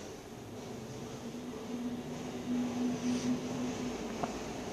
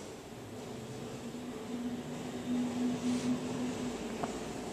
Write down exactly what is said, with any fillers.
(no speech)